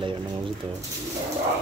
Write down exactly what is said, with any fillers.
La llamamos y todo.